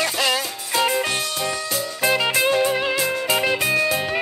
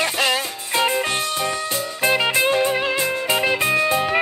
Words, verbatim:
(no speech)